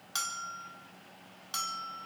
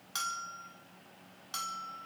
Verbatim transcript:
(no speech)